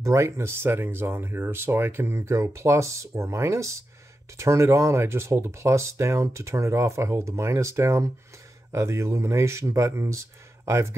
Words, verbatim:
brightness settings on here. So I can go plus or minus. To turn it on, I just hold the plus down. To turn it off, I hold the minus down. Uh, the illumination buttons. I've